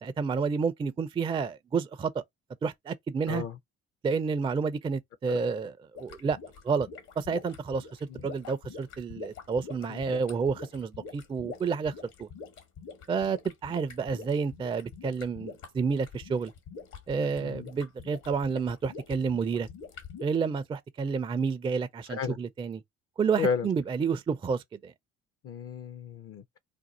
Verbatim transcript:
ساعتها المعلومة دي ممكن يكون فيها جزء خطأ، فتروح تتأكد منها، آه. تلاقي إن المعلومة دي كانت و لأ غلط، فساعتها أنت خلاص خسرت الراجل ده وخسرت ال التواصل معاه وهو خسر مصداقيته وكل حاجة خسرتوها. فتبقى عارف بقى إزاي أنت بتكلم زميلك في الشغل، آآ بت غير طبعًا لمّا هتروح تكلم مديرك، غير لمّا هتروح تكلم عميل جاي لك عشان فعلًا. شغل تاني، كل واحد فعلًا. فيهم بيبقى ليه أسلوب خاص كده يعني. إمم.